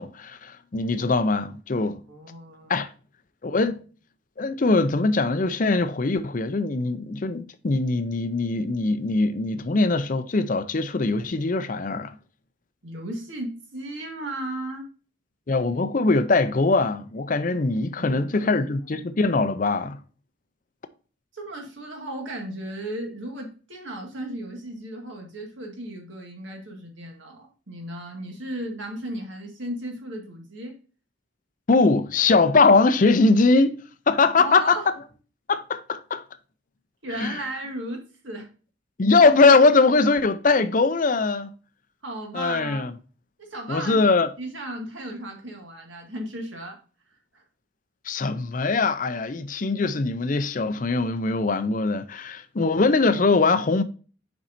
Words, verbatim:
你你知道吗？就，哎，我，嗯，就怎么讲呢？就现在就回忆回忆啊，就你你就你你你你你你你童年的时候最早接触的游戏机是啥样啊？游戏机吗？呀，我们会不会有代沟啊？我感觉你可能最开始就接触电脑了吧？这么说的话，我感觉如果电脑算是游戏机的话，我接触的第一个应该就是电脑。你呢？你是难不成你还先接触的主机？不，小霸王学习机。哦，原来如此，要不然我怎么会说有代沟呢？好吧。哎呀，那小霸我王学习是机上它有啥可以玩的？贪吃蛇。什么呀？哎呀，一听就是你们这些小朋友有没有玩过的。我们那个时候玩红